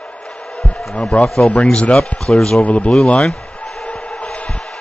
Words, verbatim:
Now Brockville brings it up, clears over the blue line.